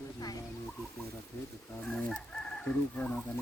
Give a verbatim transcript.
Ini tipe rakyat, kami seru kan